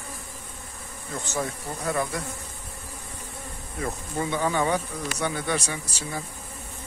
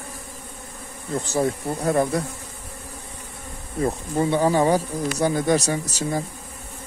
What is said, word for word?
Yok, zayıf bu herhalde. Yok, bunda ana var. Zannedersem içinden